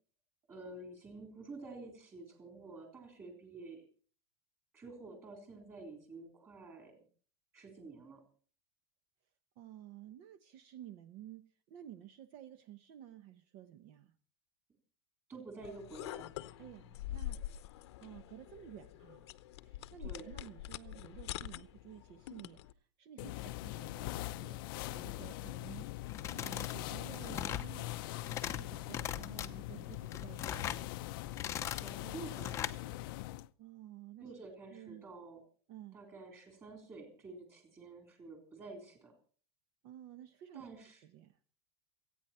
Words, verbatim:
呃，已经不住在一起，从我大学毕业之后到现在已经快十几年了。哦，那其实你们那你们是在一个城市呢，还是说怎么样啊？都不在一个国家。哎呀，那哦，隔得这么远啊。那你提到对。你说有六七年不住一起，是你是你很小的时候吗？还是说可能，呃，有工作的原因，还是说两个人都是比较独立的，就哦，那其六岁开始实到大嗯。概十三岁这个期间是不在一起的。哦，那是非常长但是的时间。